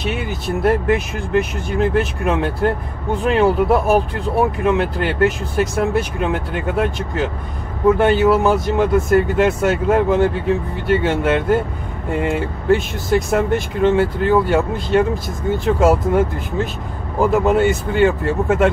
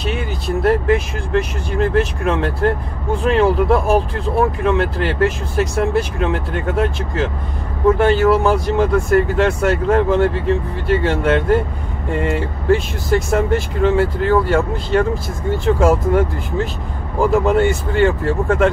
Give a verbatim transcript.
Şehir içinde beş yüz beş yüz yirmi beş kilometre, uzun yolda da altı yüz on kilometreye, beş yüz seksen beş kilometreye kadar çıkıyor. Buradan Yılmazcığıma da sevgiler saygılar, bana bir gün bir video gönderdi. beş yüz seksen beş kilometre yol yapmış, yarım çizginin çok altına düşmüş. O da bana espri yapıyor. Bu kadar